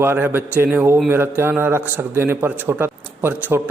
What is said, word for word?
ਵਾਰ ਹੈ ਬੱਚੇ ਨੇ ਉਹ ਮੇਰਾ ਧਿਆਨ ਰੱਖ ਸਕਦੇ ਨੇ, ਪਰ ਛੋਟਾ ਪਰ ਛੋਟਾ